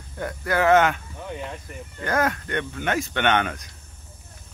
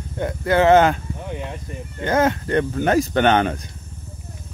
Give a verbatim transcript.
They're, uh, oh yeah, I see it. Too. Yeah, they're nice bananas.